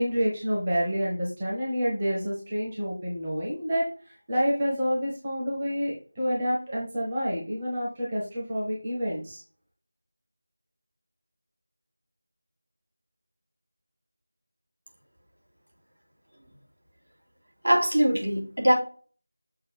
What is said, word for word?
reaction of barely understand, and yet there's a strange hope in knowing that life has always found a way to adapt and survive, even after catastrophic events. Absolutely. Adapt